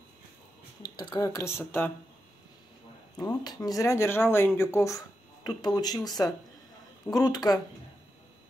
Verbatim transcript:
Вот такая красота. Вот, не зря держала индюков. Тут получился грудка